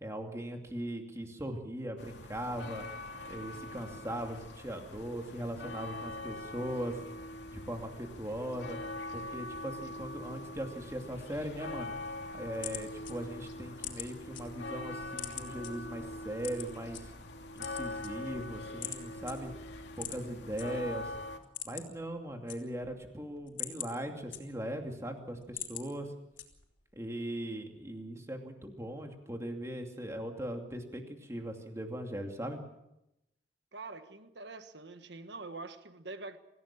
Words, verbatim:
é alguém que, que sorria, brincava, é, se cansava, sentia dor, se relacionava com as pessoas de forma afetuosa, porque, tipo assim, quando, antes de assistir essa série, né, mano, é, tipo, a gente tem que meio que uma visão, assim, de um Jesus mais sério, mais incisivo, assim, sabe, poucas ideias, mas não, mano, ele era, tipo, bem light, assim, leve, sabe, com as pessoas, e, e isso é muito bom, de poder ver essa outra perspectiva, assim, do evangelho, sabe? Cara, que interessante, hein? Não, eu acho que deve